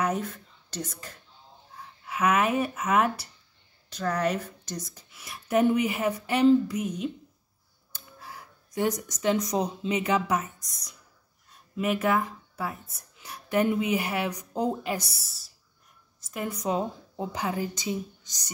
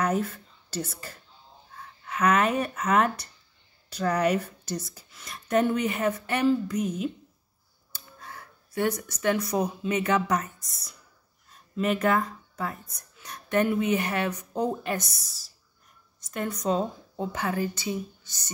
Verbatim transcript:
drive disk. High hard drive disk. Then we have M B. This stands for megabytes. Megabytes. Then we have O S. Stand for operating system.